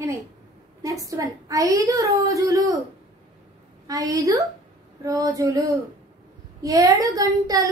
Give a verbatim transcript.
Next one ఐదు రోజులు, ఐదు రోజులు. ఏడు గంటలు